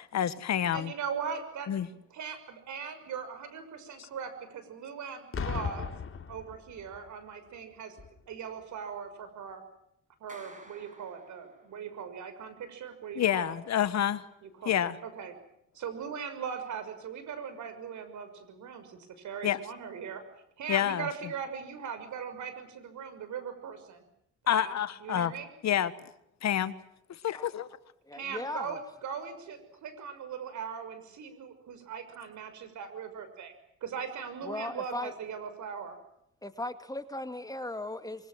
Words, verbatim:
as Pam. And you know what? That's mm. Pam, and you're one hundred percent correct, because Luann Love over here on my thing has a yellow flower for her, her, what do you call it? The, what do you call it? The icon picture? What do you yeah, call it? uh-huh. You call yeah. it? Okay. So Luann Love has it. So we got to invite Luann Love to the room since the fairies yes. want her here. Pam, yeah. you got to figure out who you have. You got to invite them to the room, the river person. Uh, uh, you hear uh, me? Yeah, Pam. Pam, yeah. go, go into, click on the little arrow and see who whose icon matches that river thing. Because I found Luann well, Love I, has the yellow flower. If I click on the arrow, it's